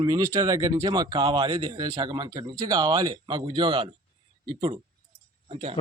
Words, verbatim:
Minister దగ్గర నుంచే మాకు కావాలి, దేవాదాయ శాఖ మంత్రి నుంచి కావాలి మాకు ఉద్యోగాలు ఇప్పుడు అంతే.